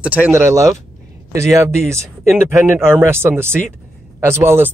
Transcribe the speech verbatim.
The Titan that I love is you have these independent armrests on the seat, as well as